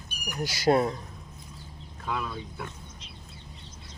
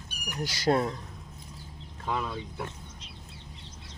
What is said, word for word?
ਅੱਛਾ ਖਾਣ ਵਾਲੀ